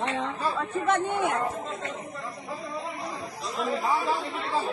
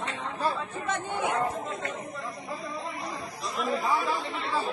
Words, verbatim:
어, 출발이.